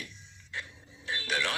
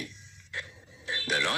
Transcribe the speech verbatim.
The